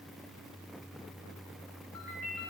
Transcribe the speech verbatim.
(no speech)